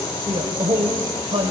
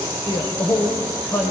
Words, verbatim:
the whole time